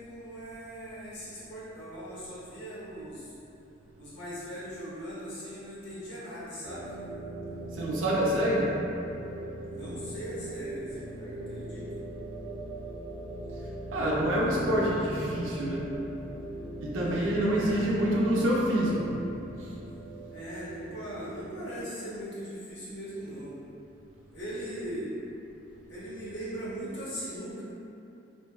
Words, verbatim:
Não é esse esporte não, eu só via os, os mais velhos jogando assim, eu não entendia nada, sabe? Você não sabe a série? Não sei a série, você acredita? Ah, não é um esporte difícil, né? E também ele não exige muito do seu físico. É, não parece ser muito difícil mesmo não. Ele, ele me lembra muito a sinuca.